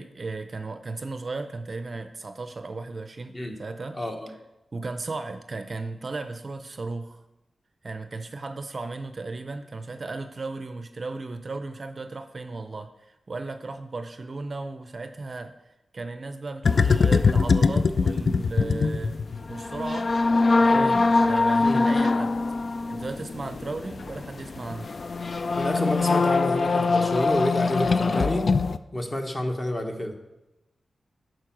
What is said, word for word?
آه، كان كان سنه صغير، كان تقريبا تسعتاشر او واحد وعشرين امم ساعتها. اه وكان صاعد، كان كان طالع بسرعة الصاروخ. يعني ما كانش في حد اسرع منه تقريبا. كانوا ساعتها قالوا تراوري ومش تراوري، وتراوري مش عارف دلوقتي راح فين والله. وقال لك راح برشلونة. وساعتها كان الناس بقى بتقول العضلات وال والسرعة هي مش هيبقى اي حد. انت دلوقتي تسمع عن تراوري ولا حد يسمع عنه؟ انا اخر مره سمعت عنه هو كان في برشلونه ورجع ايفرتون تاني، وما سمعتش عنه تاني بعد كده.